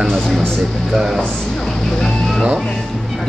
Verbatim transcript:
Las macetas, ¿no?